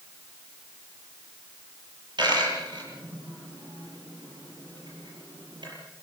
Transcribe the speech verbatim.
(no speech)